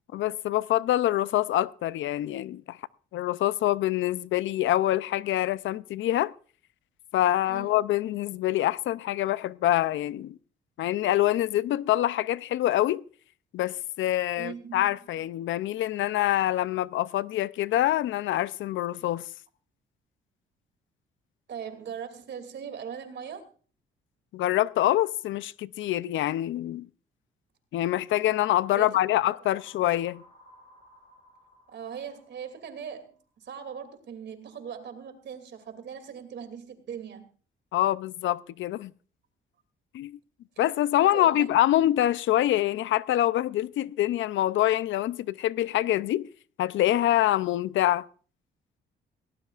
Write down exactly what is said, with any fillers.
بس بفضل الرصاص اكتر يعني يعني الرصاص هو بالنسبة لي اول حاجة رسمت بيها، مم. فهو بالنسبة لي احسن حاجة بحبها يعني. مع ان الوان الزيت بتطلع حاجات حلوة قوي، بس آه، مش مم. عارفة يعني بميل ان انا لما ابقى فاضية كده ان انا ارسم بالرصاص. طيب جربت ترسمي بألوان المية؟ جربت اه بس مش كتير يعني، يعني محتاجة ان انا هي اتدرب عليها اكتر شوية. اه هي هي فكرة ان هي صعبة برضو في ان بتاخد وقت قبل ما بتنشف، فبتلاقي نفسك انت بهدلتي الدنيا. اه بالظبط كده. بس بس عموما هو بتبقى بيبقى ممتع شوية يعني، حتى لو بهدلتي الدنيا الموضوع يعني لو انت بتحبي الحاجة دي هتلاقيها ممتعة.